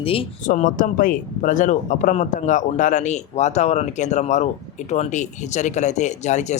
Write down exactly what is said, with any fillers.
So మొత్తంపై ప్రజలు అప్రమత్తంగా ఉండాలని వాతావరణ కేంద్రం వారు ఇటువంటి హెచ్చరికలు అయితే జారీ చేస్తారు.